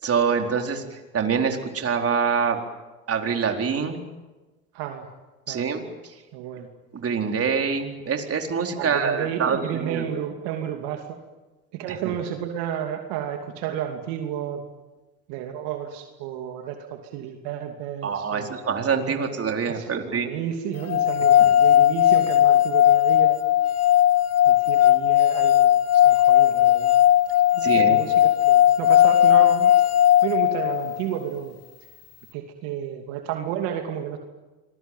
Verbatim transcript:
So, entonces también escuchaba Avril Lavigne, Ah, claro, ¿sí? muy bueno. Green Day, es, es Ah, música Green de Day, Estados Green Day es Unidos. un gru- es un grupazo. Es que a veces uno se pone a, a escuchar lo antiguo de Doors o Red Hot Chili Peppers Oh, eso o es más antiguo todavía, eso pero es sí. buenísimo y son muy buenos. Joy Division, que es más antiguo todavía. Y sí, allí eh, hay, son joyas, la verdad. Sí, Ese tipo de ¿eh? música que no pasa, no, a mí no me gusta llamarla antigua, pero porque es que pues es tan buena que como que no